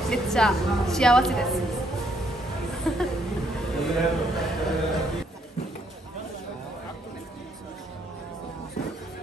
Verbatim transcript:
めっちゃ幸せです。